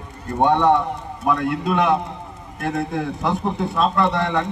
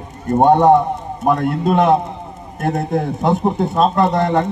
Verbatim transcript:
ఇవాళ మన హిందువుల ఏదైతే సంస్కృతి సాంప్రదాయాలు